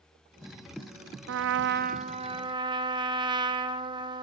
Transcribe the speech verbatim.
(no speech)